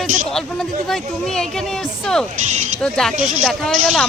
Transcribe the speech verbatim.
কল্পনা দিদি ভাই তুমি এইখানে এসছো, তো যাকে এসে দেখা হয়ে গেল।